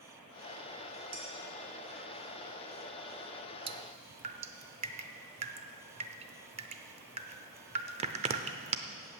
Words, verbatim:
(no speech)